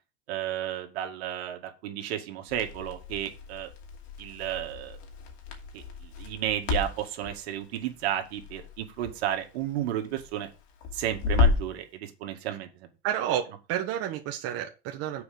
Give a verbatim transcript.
uhm, dal dal quindicesimo secolo che, uhm, il che i i media possono essere utilizzati per influenzare un numero di persone sempre maggiore ed esponenzialmente sempre più grande, Però, no? perdonami questa re perdonam